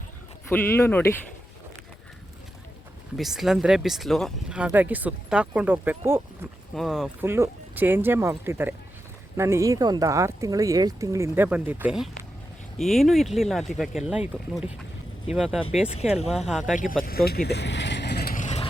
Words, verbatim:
Full ನೋಡಿ ಬಿಸಿಲಂದರೆ ಬಿಸಿಲು, ಹಾಗಾಗಿ ಸುತ್ತಾಕ್ಕೊಂಡು ಹೋಗಬೇಕು. ಫುಲ್ಲು ಚೇಂಜೇ ಮಾಡಿಬಿಟ್ಟಿದ್ದಾರೆ. ನಾನು ಈಗ ಒಂದು ಆರು ತಿಂಗಳು ಏಳು ತಿಂಗಳು ಹಿಂದೆ ಬಂದಿದ್ದೆ, ಏನೂ ಇರಲಿಲ್ಲ ಅದು. ಇವಾಗೆಲ್ಲ ಇದು ನೋಡಿ, ಇವಾಗ ಬೇಸಿಗೆ ಅಲ್ವಾ, ಹಾಗಾಗಿ ಬತ್ತೋಗಿದೆ.